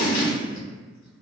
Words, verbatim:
(no speech)